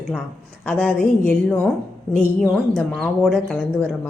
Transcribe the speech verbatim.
அதாவது எள்ளும் நெய்யும் இந்த மாவோடு கலந்து வர மாதிரி